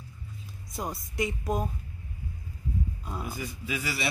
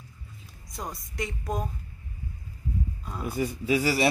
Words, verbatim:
So staple. Uh, this is this is.